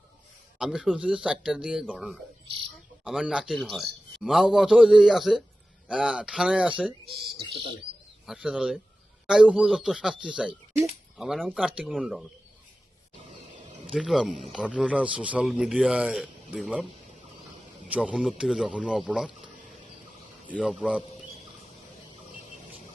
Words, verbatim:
আমি শুনছি যে চারটার দিকে ঘটনা, আমার নাতিন হয়, মা বাবা তো যে আছে থানায় আছে, হাসপাতালে হাসপাতালে তাই উপযুক্ত শাস্তি চাই। আমার নাম কার্তিক মন্ডল। দেখলাম ঘটনাটা সোশ্যাল মিডিয়ায়, দেখলাম জঘন্য থেকে জঘন্য অপরাধ। এই অপরাধ